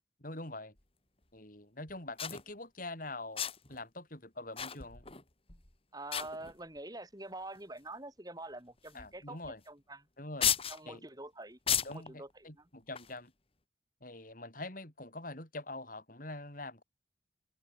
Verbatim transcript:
Đúng, đúng vậy. Thì nói chung bạn có biết cái quốc gia nào làm tốt cho việc bảo vệ môi trường hông? Ờ, mình nghĩ là Singapore, như bạn nói đó, Singapore là một trong những À, cái tốt đúng nhất rồi, trong văn đúng rồi. trong môi Thì trường đô thị, trong môi đúng, trường đô thị nó một trăm trăm. Thì mình thấy mấy cũng có vài nước châu Âu họ cũng đang làm